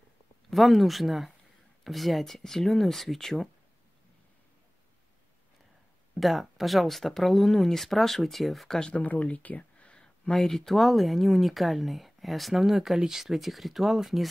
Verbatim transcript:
вам нужно взять зеленую свечу. Да, пожалуйста, про Луну не спрашивайте в каждом ролике. Мои ритуалы, они уникальны. И основное количество этих ритуалов не